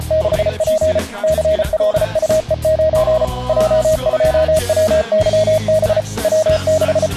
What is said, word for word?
O nejlepší si nechám vždycky nakonec. O, lásko, já tě nemít, tak se sem začne.